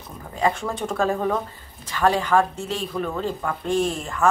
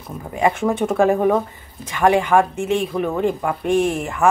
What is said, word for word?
এরকমভাবে। একসময় ছোটোকালে হলো ঝালে হাত দিলেই হলো ওরে বাপরে হাত